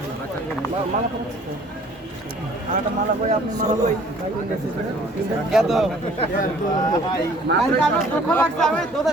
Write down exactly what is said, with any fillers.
মালা